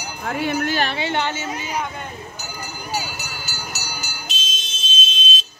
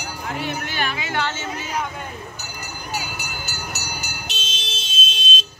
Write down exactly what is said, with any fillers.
हरी इमली आ गई, लाल इमली आ गई।